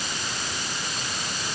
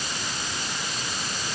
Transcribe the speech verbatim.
(no speech)